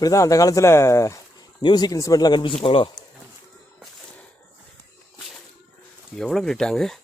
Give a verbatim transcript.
இப்படி தான் அந்த காலத்தில் மியூசிக் இன்ஸ்ட்ருமெண்ட்லாம் கண்டுபிடிச்சிருப்பாங்களோ. எவ்வளோ பெரிய டேங்கு.